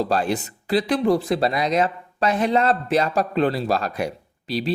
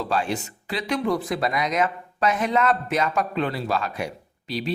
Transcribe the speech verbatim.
बाईस कृत्रिम रूप से बनाया गया पहला व्यापक क्लोनिंग वाहक है। पीबी